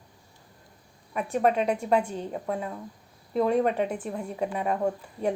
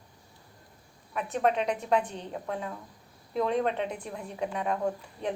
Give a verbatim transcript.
आजची बटाट्याची भाजी आपण पिवळी बटाट्याची भाजी करणार आहोत.